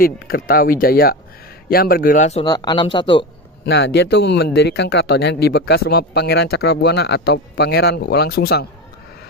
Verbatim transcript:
Kertawijaya yang bergelar Sunda enam satu. Nah, dia tuh mendirikan keratonnya di bekas rumah Pangeran Cakrabuana atau Pangeran Walangsungsang.